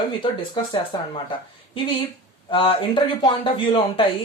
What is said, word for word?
మీతో డిస్కస్ చేస్తాను అనమాట. ఇవి ఇంటర్వ్యూ పాయింట్ ఆఫ్ వ్యూలో ఉంటాయి.